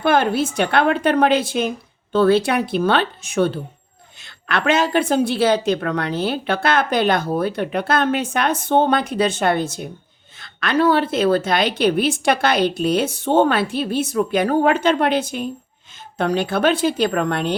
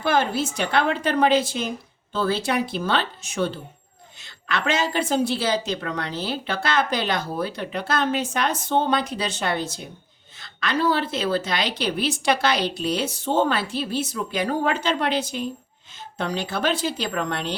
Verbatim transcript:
પર વીસ ટકા વળતર મળે છે, તો વેચાણ કિંમત શોધો. આપણે આગળ સમજી ગયા તે પ્રમાણે ટકા આપેલા હોય તો ટકા હંમેશા સોમાંથી દર્શાવે છે. આનો અર્થ એવો થાય કે વીસ ટકા એટલે સોમાંથી વીસ રૂપિયાનું વળતર મળે છે. તમને ખબર છે તે પ્રમાણે